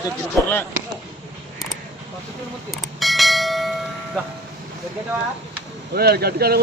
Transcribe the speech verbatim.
గట్టిగా